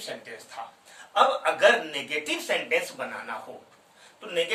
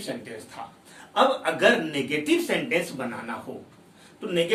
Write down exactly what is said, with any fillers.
Sentence था। अब अगर नेगेटिव सेंटेंस बनाना हो तो नेगेटिव